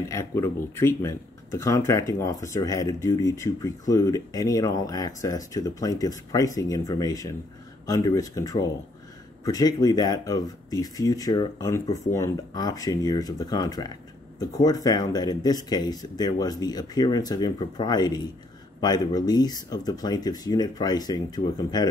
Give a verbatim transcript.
equitable treatment, the contracting officer had a duty to preclude any and all access to the plaintiff's pricing information under its control, particularly that of the future unperformed option years of the contract. The court found that in this case there was the appearance of impropriety by the release of the plaintiff's unit pricing to a competitor